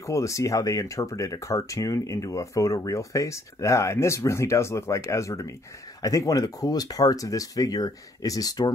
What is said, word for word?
Cool to see how they interpreted a cartoon into a photoreal face. Yeah, and this really does look like Ezra to me. I think one of the coolest parts of this figure is his Storm